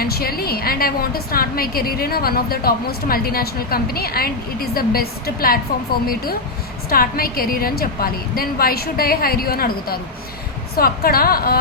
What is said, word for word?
financially, and I want to start my career in a one of the topmost multinational company, and it is the best platform for me to start my career అని చెప్పాలి. Then why should I hire you అని అడుగుతారు. So అక్కడ